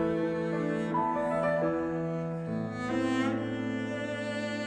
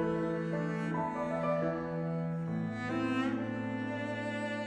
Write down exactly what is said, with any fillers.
(no speech)